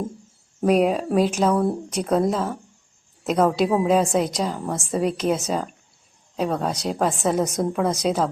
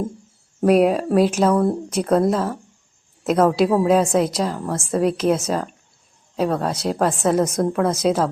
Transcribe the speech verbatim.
मी मीठ लावून चिकनला ते गावठी कोंबड्या असायच्या मस्तपैकी अशा, हे बघा असे पाच सहा लसूण पण असे दाबून